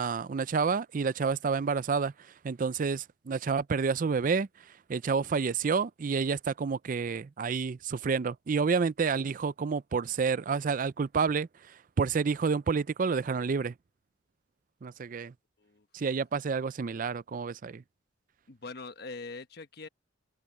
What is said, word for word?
una chava y la chava estaba embarazada. Entonces la chava perdió a su bebé, el chavo falleció y ella está como que ahí sufriendo. Y obviamente al hijo como por ser, o sea, al culpable por ser hijo de un político lo dejaron libre. No sé qué. Si a ella pase algo similar o cómo ves ahí. Bueno, eh, de hecho aquí